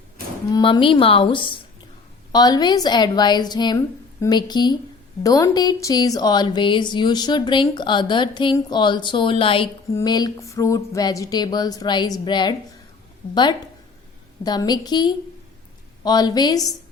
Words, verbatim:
Mummy Mouse always advised him, Mickey, don't eat cheese always. You should drink other things also like milk, fruit, vegetables, rice, bread. But the Mickey always